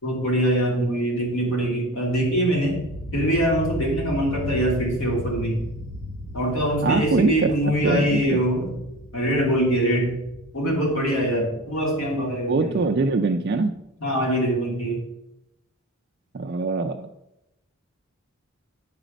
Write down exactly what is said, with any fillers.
बहुत बढ़िया यार मूवी देखनी पड़ेगी। अ, देखी है मैंने। फिर भी यार मतलब देखने का मन करता है यार फिर से वो फिल्म। और तो और उसकी हाँ ऐसी कोई भी एक दिक्कत नहीं, मूवी कोई आई है दिक्कत वो, नहीं। रेड बोल के रेड। वो भी बहुत बढ़िया है यार, पूरा स्कैम वाला है वो उसके तो अंदर। अजय देवगन की है ना। हाँ अजय देवगन की है। आ,